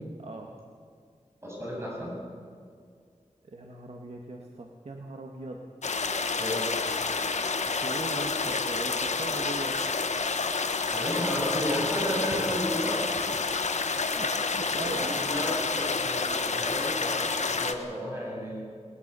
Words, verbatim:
اه. عثمان بن عفان. يا نهار ابيض يا اسطى، يا نهار ابيض. ايوه صح. اسماعيل ده يا اسطى، ده انت بتعمل ايه يا اسطى؟ انا ما اعرفش يعني انا فاكر ان هو لا يا عم، لا، لا، لا، لا، لا، لا، لا، لا، لا، لا، لا، لا، لا، لا، لا، لا، لا، لا، لا، لا، لا، لا، لا، لا، لا،